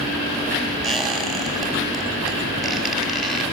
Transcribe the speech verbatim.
(no speech)